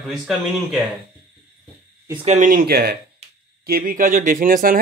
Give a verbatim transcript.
इसका मीनिंग क्या है, इसका मीनिंग क्या है, के बी का जो डेफिनेशन है